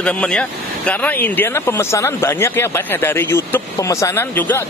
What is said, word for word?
teman-teman ya, karena Indiana pemesanan banyak ya, banyak dari YouTube pemesanan juga